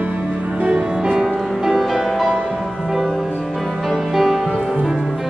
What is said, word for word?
(no speech)